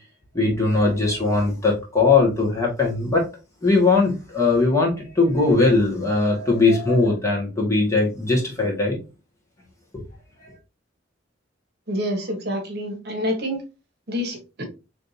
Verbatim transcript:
We do not just want that call to happen, but we want uh, we want it to go well, uh, to be smooth and to be ju- justified, right? Yes, exactly. And I think this